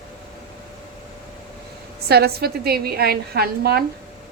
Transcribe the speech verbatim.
Saraswati Devi and Hanuman